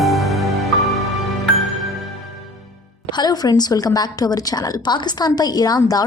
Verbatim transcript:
Hello friends, welcome back to our channel. పాకిస్తాన్పై Iran దాడి